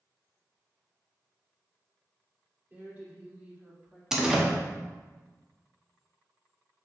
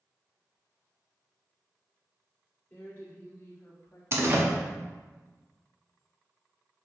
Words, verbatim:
There did he leave her pregnant.